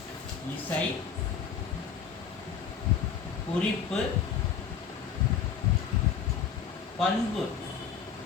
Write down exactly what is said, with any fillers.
விசை குறிப்பு பண்பு